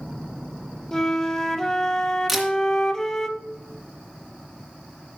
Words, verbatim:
(no speech)